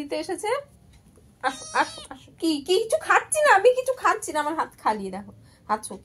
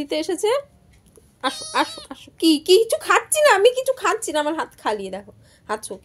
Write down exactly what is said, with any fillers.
দিতে এসেছে। আসো আসো আসো। কি কিছু খাচ্ছি না আমি, কিছু খাচ্ছি না, আমার হাত খালি, দেখো হাত